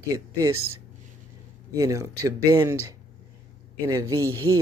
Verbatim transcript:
get this, you know, to bend in a V here.